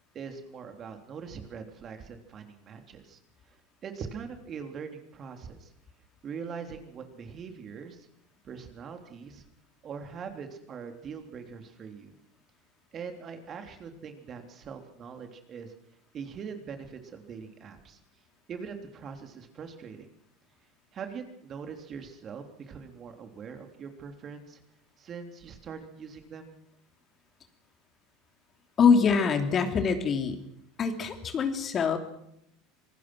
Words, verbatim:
is more about noticing red flags than finding matches. It's kind of a learning process, realizing what behaviors, personalities, or habits are deal breakers for you. And I actually think that self-knowledge is a hidden benefits of dating apps, even if the process is frustrating. Have you noticed yourself becoming more aware of your preference since you started using them? Oh, yeah, definitely. I catch myself